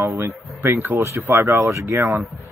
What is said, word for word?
We're paying close to five dollars a gallon.